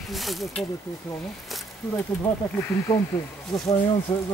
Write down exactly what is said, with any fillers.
zasłabę tej strony. Tutaj te dwa takie trójkąty zasłaniające